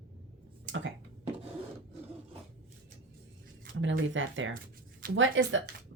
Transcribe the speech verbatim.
Okay. I'm going to leave that there. What is the